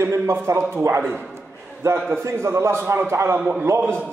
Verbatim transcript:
مما افترضته عليه. That the things that Allah subhanahu wa ta'ala loves